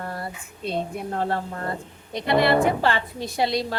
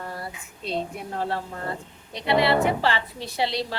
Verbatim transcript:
মাছ, এই যে নলা মাছ, এখানে আছে পাঁচ মিশালি মাছ।